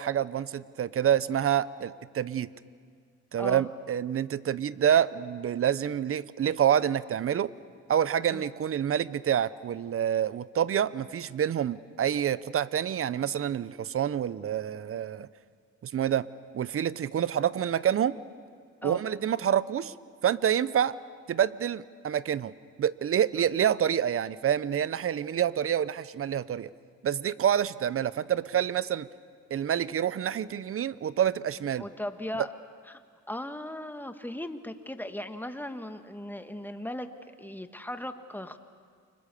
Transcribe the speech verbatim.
حاجه ادفانسد كده اسمها التبييت. تمام. اه ان انت التبييت ده ب- لازم ليه ليه قواعد انك تعمله. اول حاجه ان يكون الملك بتاعك وال- والطابيه مفيش بينهم اي قطع تاني، يعني مثلا الحصان وال واسمه ايه ده والفيل يكونوا اتحركوا من مكانهم، وهما اه الاتنين ما اتحركوش. فانت ينفع تبدل اماكنهم ب... ليه... ليه- ليها طريقه، يعني فاهم ان هي الناحيه اليمين ليها طريقه والناحيه الشمال ليها طريقه. بس دي قاعده عشان تعملها، فانت بتخلي مثلا الملك يروح ناحيه اليمين والطابيه تبقى شماله. ب... وطب اه فهمتك كده، يعني مثلا ان ان إن الملك يتحرك